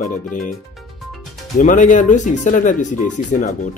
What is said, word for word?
ပတ်တဲ့တဲ့မြန်မာနိုင်ငံအတွင်းစီဆက်လက်တဲ့ပစ္စည်းတွေစီစဉ်တာကို